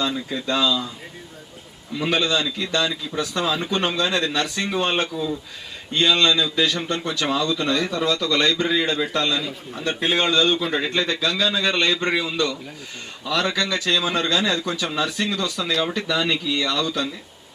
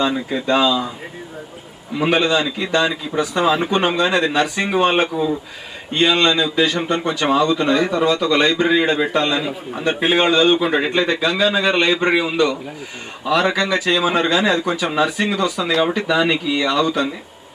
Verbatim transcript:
దానికి దా ముందల దానికి దానికి ప్రస్తుతం అనుకున్నాం కానీ అది నర్సింగ్ వాళ్ళకు ఇవ్వాలనే ఉద్దేశంతో కొంచెం ఆగుతున్నది. తర్వాత ఒక లైబ్రరీ ఇక్కడ పెట్టాలని అందరు పిల్లగాళ్ళు చదువుకుంటాడు. ఎట్లయితే గంగానగర్ లైబ్రరీ ఉందో ఆ రకంగా చేయమన్నారు కానీ అది కొంచెం నర్సింగ్తో వస్తుంది కాబట్టి దానికి ఆగుతుంది.